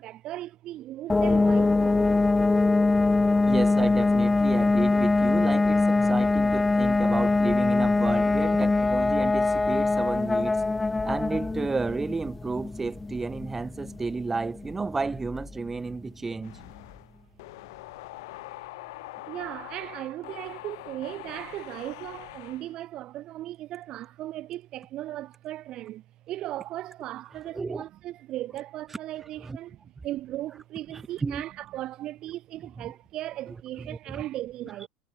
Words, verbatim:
better if we use them wisely. Yes, I definitely agreed with you. Like, it's exciting to think about living in a world where technology anticipates our needs and it uh, really improves safety and enhances daily life, you know, while humans remain in the change. Yeah, and I would like to say that the rise of on-device autonomy is a transformative technological trend. It offers faster responses, greater personalization, improved privacy, and opportunities in healthcare, education, and daily life.